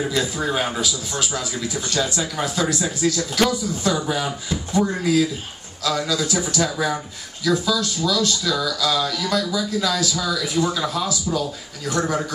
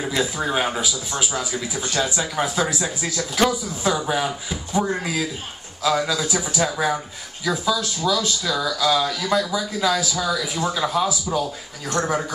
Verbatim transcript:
Going to be a three-rounder, so the first round is going to be tit for tat. Second round is thirty seconds each. If it goes to the third round, we're going to need uh, another tit for tat round. Your first roaster, uh, you might recognize her if you work in a hospital and you heard about a girl.